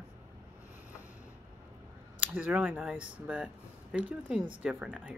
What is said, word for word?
She's really nice, but they do things different out here.